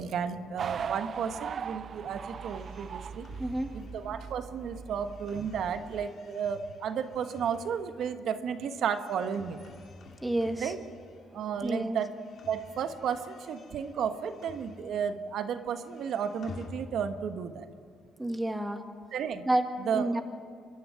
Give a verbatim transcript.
can uh, one person will be, as you told previously, Mm-hmm. if the one person will stop doing that, like uh, other person also will definitely start following it, Yes. right? Uh, like Yes. that that first person should think of it, then uh, other person will automatically turn to do that. Yeah. Correct. That. the Yeah.